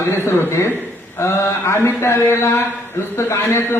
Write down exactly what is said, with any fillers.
अग्रेसर होते. आम्ही त्यावेळेला नुसतं गाण्याचं